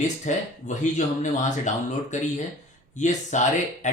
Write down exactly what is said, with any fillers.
List है वही जो हमने वहाँ से डाउनलोड करी है। ये सारे